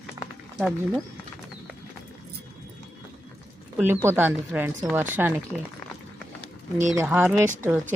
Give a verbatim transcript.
సజ్జలు కుళ్ళిపోతుంది ఫ్రెండ్స్ వర్షానికి. ఇది హార్వెస్ట్